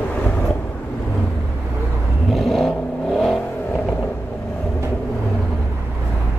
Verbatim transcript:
(no speech)